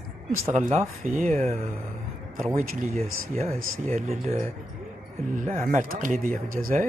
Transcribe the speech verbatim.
مستغلة في ترويج للأعمال التقليدية في الجزائر.